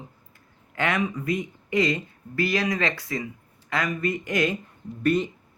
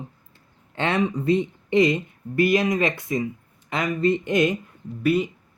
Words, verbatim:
M V A B N vaccine M V A B